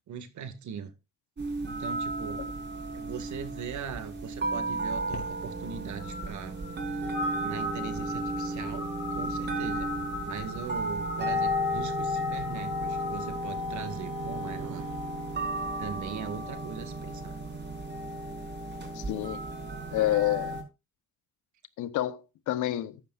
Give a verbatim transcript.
um espertinho. Então, tipo, você vê a, você pode ver oportunidades para na inteligência artificial, com certeza. Mas, o, por exemplo, riscos cibernéticos que você pode trazer com ela também é outra coisa a se pensar. Sim. É... Então, também